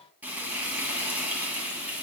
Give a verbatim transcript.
(no speech)